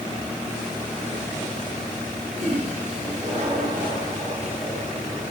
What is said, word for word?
(no speech)